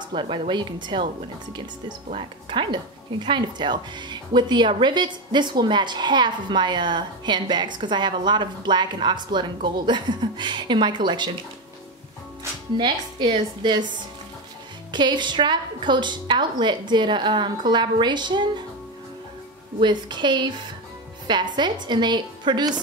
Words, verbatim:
blood. By the way, you can tell when it's against this black. Kind of. You can kind of tell. With the uh, rivets, this will match half of my uh, handbags because I have a lot of black and oxblood and gold in my collection. Next is this Cave Strap. Coach Outlet did a um, collaboration with Cave Facet, and they produce